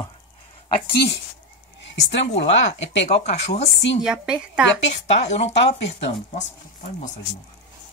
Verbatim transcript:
Aqui. Estrangular é pegar o cachorro assim. E apertar. E apertar. Eu não tava apertando. Nossa, pode mostrar de novo.